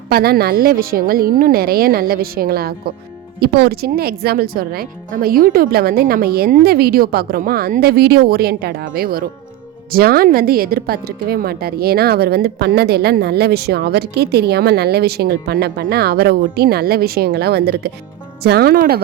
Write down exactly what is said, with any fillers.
அப்போ தான் நல்ல விஷயங்கள் இன்னும் நிறைய நல்ல விஷயங்களாக இருக்கும். இப்போ ஒரு சின்ன எக்ஸாம்பிள் சொல்கிறேன். நம்ம யூடியூப்பில் வந்து நம்ம எந்த வீடியோ பார்க்குறோமோ அந்த வீடியோ ஓரியன்டாகவே வரும். ஜான் வந்து எதிர்பார்த்துருக்கவே மாட்டார். ஏன்னா அவர் வந்து பண்ணதெல்லாம் நல்ல விஷயம். அவருக்கே தெரியாமல் நல்ல விஷயங்கள் பண்ண பண்ண அவரை ஒட்டி நல்ல விஷயங்களாக வந்திருக்கு. ஜானோட